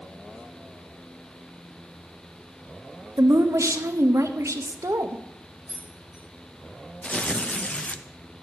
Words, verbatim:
The moon was shining right where she stood.